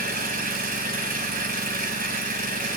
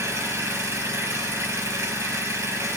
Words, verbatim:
(no speech)